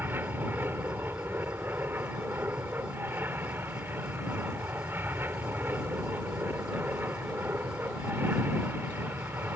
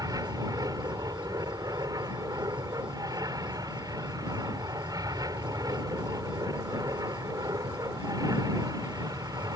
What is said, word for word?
(no speech)